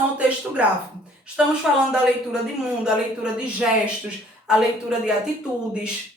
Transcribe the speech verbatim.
ao texto gráfico. Estamos falando da leitura de mundo, a leitura de gestos, a leitura de atitudes,